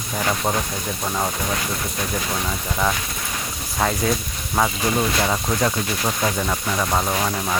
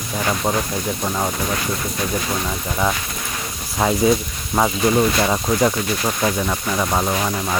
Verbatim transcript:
যারা বড় সাইজের পোনা অথবা ছোটো সাইজের পোনা, যারা সাইজের মাছগুলো যারা খোঁজাখুঁজি করতেছেন, আপনারা ভালো মানের মাছ